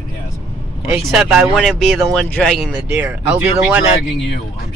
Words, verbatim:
Yes. Except I wouldn't be the one dragging the deer. The I'll deer be the one dragging that... you. I'm